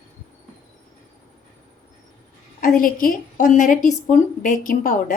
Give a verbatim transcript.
അതിലേക്ക് ഒന്നര teaspoon baking powder,